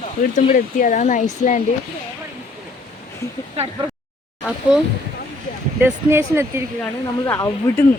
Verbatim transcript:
ഇവിടുത്തും ഇവിടെ എത്തി. അതാണ് ഐസ്ലാൻഡ്. അപ്പോൾ ഡെസ്റ്റിനേഷൻ എത്തിയിരിക്കുകയാണ് നമ്മൾ. അവിടുന്ന്